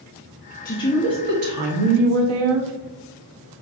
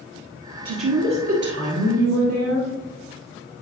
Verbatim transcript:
Did you notice the time when you were there?